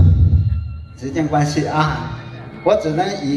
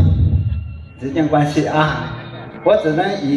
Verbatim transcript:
时间关系啊，我只能以。